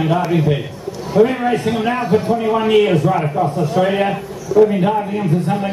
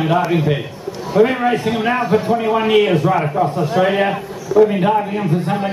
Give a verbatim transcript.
Diving pit. We've been racing them now for twenty-one years right across Australia. We've been diving them for something